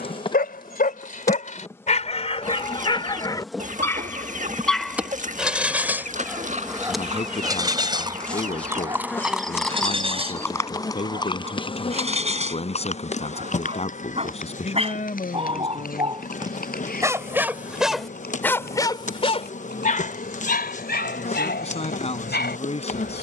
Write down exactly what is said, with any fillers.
hate this house. Always good. When I find myself in a favourable interpretation or any circumstance appears doubtful or suspicious. Beside Alice in the recess.